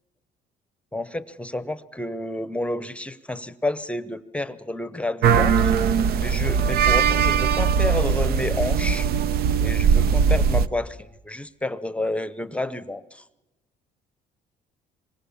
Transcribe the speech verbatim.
En fait, il faut savoir que mon objectif principal, c'est de perdre le gras du ventre, mais je mais pour autant, je veux pas perdre mes hanches et je veux pas perdre ma poitrine. Je veux juste perdre, heu, le gras du ventre.